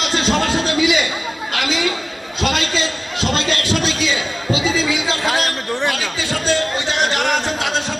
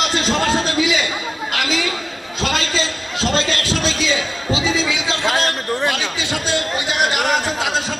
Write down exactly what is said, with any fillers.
সবার সাথে মিলে আমি সবাইকে সবাইকে একসাথে গিয়ে প্রতিটি মিল কারখানার মালিকদের সাথে ওই জায়গায় যারা আছেন তাদের সাথে